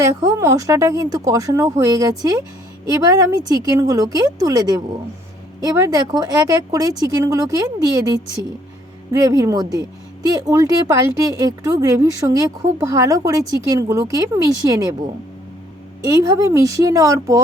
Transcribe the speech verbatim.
দেখো মশলাটা কিন্তু কষানো হয়ে গেছে। এবার আমি চিকেনগুলোকে তুলে দেব। এবার দেখো এক এক করে চিকেনগুলোকে দিয়ে দিচ্ছি গ্রেভির মধ্যে, দিয়ে উল্টে পাল্টে একটু গ্রেভির সঙ্গে খুব ভালো করে চিকেনগুলোকে মিশিয়ে নেব। এইভাবে মিশিয়ে নেওয়ার পর